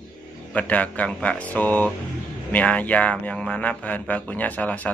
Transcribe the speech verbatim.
pedagang bakso, mie ayam, yang mana bahan bakunya salah satu